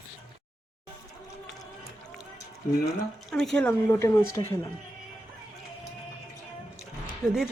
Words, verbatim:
আমি খেলাম লোটে মাছটা খেলাম যদি